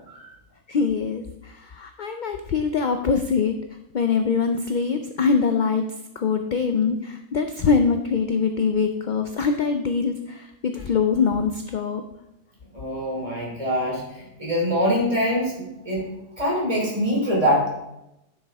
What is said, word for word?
Yes, and I feel the opposite. When everyone sleeps and the lights go dim, that's when my creativity wakes up and I deals with flow non-stop. Oh my gosh. Because morning times, it kind of makes me product